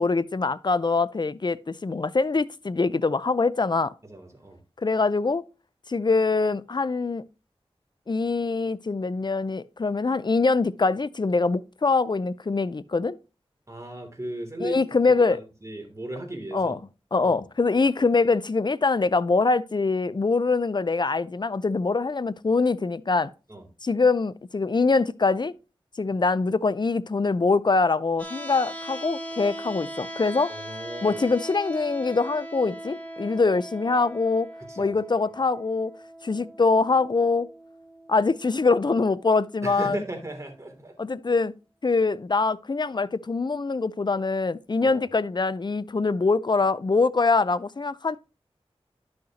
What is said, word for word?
모르겠지만 아까 너한테 얘기했듯이 뭔가 샌드위치집 얘기도 막 하고 했잖아. 맞아, 맞아. 어. 그래가지고 지금 한 이 지금 몇 년이 그러면 한 이 년 뒤까지 지금 내가 목표하고 있는 금액이 있거든. 아, 그 이 금액을 샌드위치라든지 뭐를 하기 위해서. 어, 어, 어. 어. 그래서 이 금액은 지금 일단은 내가 뭘 할지 모르는 걸 내가 알지만 어쨌든 뭐를 하려면 돈이 드니까 어. 지금 지금 이 년 뒤까지 지금 난 무조건 이 돈을 모을 거야라고 생각하고 계획하고 있어. 그래서 뭐 어. 지금 실행 중이기도 하고 있지. 일도 열심히 하고 뭐 그치. 이것저것 하고 주식도 하고 아직 주식으로 돈은 못 벌었지만 어쨌든 그 나 그냥 막 이렇게 돈 모으는 것보다는 이 년 어. 뒤까지 난 이 돈을 모을 거라 모을 거야라고 생각한